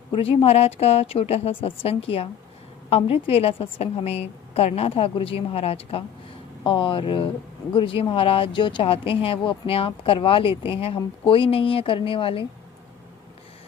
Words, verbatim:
गुरुजी महाराज का छोटा सा सत्संग किया। अमृत वेला सत्संग हमें करना था गुरुजी महाराज का, और गुरुजी महाराज जो चाहते हैं वो अपने आप करवा लेते हैं, हम कोई नहीं है करने वाले।